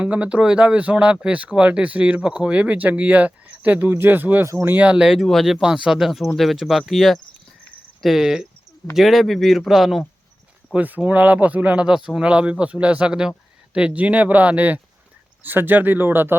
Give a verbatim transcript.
ਅੰਗ ਮਿੱਤਰੋ ਇਹਦਾ ਵੀ ਸੋਹਣਾ, ਫੇਸ ਕੁਆਲਿਟੀ ਸਰੀਰ ਪੱਖੋਂ ਇਹ ਵੀ ਚੰਗੀ ਹੈ ਤੇ ਦੂਜੇ ਸੂਏ ਸੋਹਣੀ ਆ, ਲੈ ਜੂ ਹਜੇ ਪੰਜ ਸੱਤ ਦਿਨ ਸੂਣ ਦੇ ਵਿੱਚ ਬਾਕੀ ਹੈ। ਤੇ ਜਿਹੜੇ ਵੀ ਵੀਰ ਭਰਾ ਨੂੰ ਕੋਈ ਸੂਣ ਵਾਲਾ ਪਸ਼ੂ ਲੈਣਾ ਤਾਂ ਸੂਣ ਵਾਲਾ ਵੀ ਪਸ਼ੂ ਲੈ ਸਕਦੇ ਹੋ, ਤੇ ਜਿਹਨੇ ਭਰਾ ਨੇ ਸੱਜਰ ਦੀ ਲੋੜ ਆ ਤਾਂ